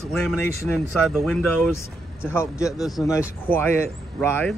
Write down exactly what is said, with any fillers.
lamination inside the windows to help get this a nice quiet ride.